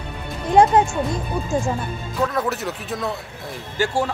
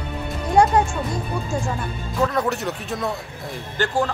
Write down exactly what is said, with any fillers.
এলাকায় ছড়িয়ে উত্তেজনা। ঘটনা ঘটেছিল কি জন্য দেখুন